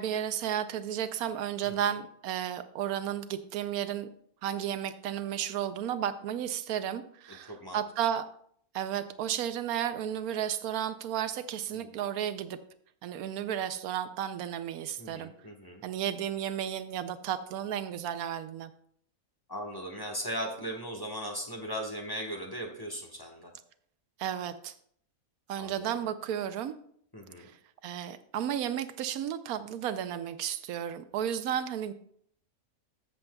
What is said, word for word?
Bir yere seyahat edeceksem önceden, eee, oranın, gittiğim yerin hangi yemeklerinin meşhur olduğuna bakmayı isterim. E, çok mantıklı. Hatta evet, o şehrin eğer ünlü bir restorantı varsa Hı hı. kesinlikle oraya gidip, hani, ünlü bir restorandan denemeyi Hı hı. isterim. Hı hı. Hani, yediğim yemeğin ya da tatlının en güzel hâlini. Anladım. Yani, seyahatlerini o zaman aslında biraz yemeğe göre de yapıyorsun sen de. Evet, önceden Anladım. bakıyorum. Hı hı. Eee, ama yemek dışında tatlı da denemek istiyorum. O yüzden, hani